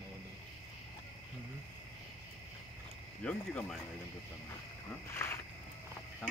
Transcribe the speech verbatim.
연기가 많이 나 이런 것 때문에. 어?